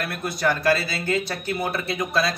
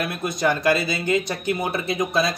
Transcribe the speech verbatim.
में कुछ जानकारी देंगे। चक्की मोटर के जो कनेक्शन